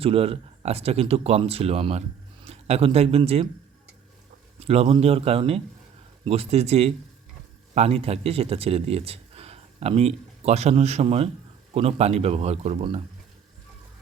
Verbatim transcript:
চুলার আঁচটা কিন্তু কম ছিল আমার। এখন দেখবেন যে লবণ দেওয়ার কারণে গোস্তের যে পানি থাকে সেটা ছেড়ে দিয়েছে। আমি কষানোর সময় কোনো পানি ব্যবহার করব না।